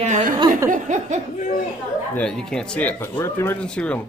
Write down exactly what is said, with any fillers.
Yeah, you can't see it, but we're at the emergency room.